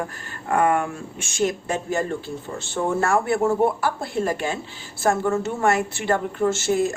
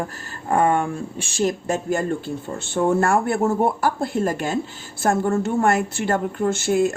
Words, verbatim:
um, shape that we are looking for. So now we are going to go up a hill again. So I'm going to do my three double crochet